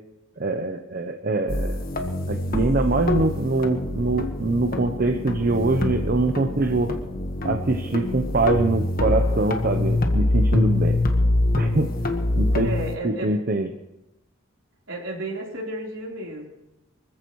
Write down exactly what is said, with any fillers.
É, é, é, aqui, ainda mais no, no, no, no contexto de hoje, eu não consigo assistir com paz no coração, sabe? Me sentindo bem. Não sei é, se você é, entende. É, é bem nessa energia mesmo.